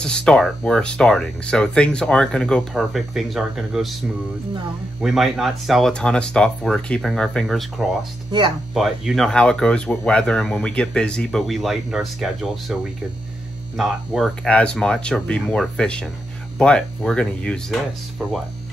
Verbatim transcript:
to start. We're starting, so things aren't going to go perfect. Things aren't going to go smooth. No. We might not sell a ton of stuff. We're keeping our fingers crossed. Yeah. But you know how it goes with weather and when we get busy, but we lightened our schedule so we could not work as much or be yeah. more efficient. But we're going to use this for what?